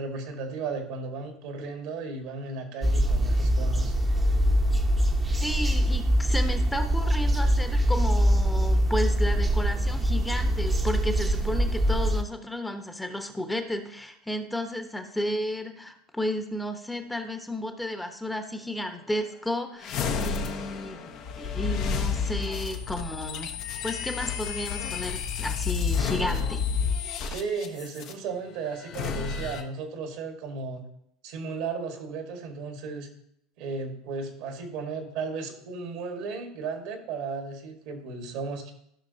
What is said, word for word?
representativa de cuando van corriendo y van en la calle con esos tonos. Sí, y se me está ocurriendo hacer como pues la decoración gigante, porque se supone que todos nosotros vamos a hacer los juguetes. Entonces hacer, pues no sé, tal vez un bote de basura así gigantesco y, y no sé, como, pues qué más podríamos poner así gigante. Sí, este, justamente así como decía, nosotros ser como simular los juguetes, entonces... Eh, pues así poner tal vez un mueble grande para decir que pues somos